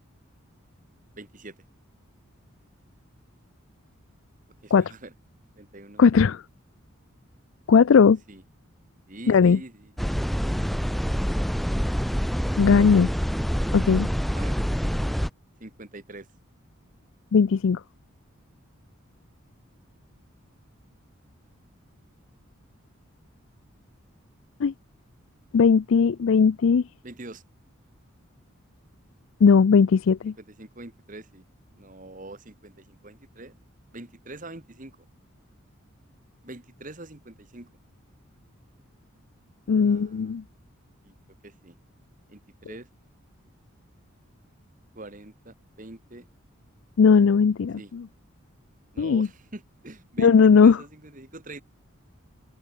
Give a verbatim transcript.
veintisiete. Cuatro. treinta y uno. Cuatro. ¿Cuatro? Sí. Sí, Gané. sí, sí. Gané. Ok. cincuenta y tres. veinticinco. Ay. veinte, veinte. veintidós. No, veintisiete. cincuenta y cinco, veintitrés, sí. No, cincuenta y cinco, veintitrés. veintitrés a veinticinco. veintitrés a cincuenta y cinco. Mm. Sí, creo que sí. veintitrés, cuarenta, veinte. No, no, mentiras. Sí. No. No, no, no. veintitrés a cincuenta y cinco, treinta.